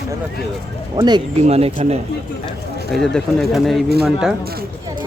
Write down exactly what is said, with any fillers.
অনেক বিমান এখানে। এই যে দেখুন এখানে এই বিমানটা